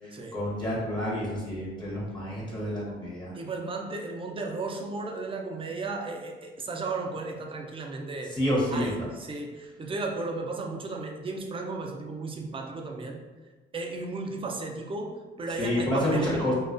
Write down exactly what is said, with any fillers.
Sí. con Jack Black y así, entre los maestros de la comedia. Tipo el Monte, el Monte Rushmore de la comedia, eh, eh, Sacha Baron Cohen está Sí tranquilamente o sí ahí, está. sí. Yo estoy de acuerdo, me pasa mucho también. James Franco me parece un tipo muy simpático también, eh, y multifacético, pero hay, Sí, hay puede hacer muchas papeles, cosas.